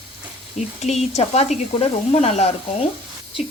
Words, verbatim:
இட்லி சப்பாத்திக்கு கூட ரொம்ப நல்லாயிருக்கும்.